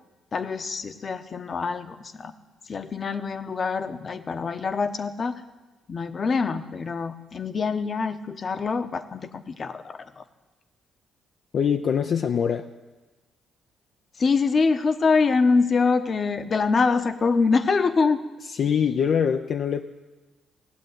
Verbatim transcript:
tal vez si estoy haciendo algo, o sea, si al final voy a un lugar donde hay para bailar bachata, no hay problema, pero en mi día a día escucharlo bastante complicado, la verdad. Oye, ¿conoces a Mora? Sí, sí, sí, justo hoy anunció que de la nada sacó un álbum. Sí, yo la verdad que no le